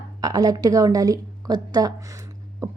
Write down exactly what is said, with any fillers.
అలర్ట్గా ఉండాలి. కొత్త